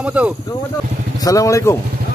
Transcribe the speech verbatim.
Assalamualaikum.